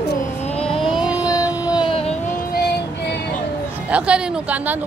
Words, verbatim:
Eu quero ir no canal do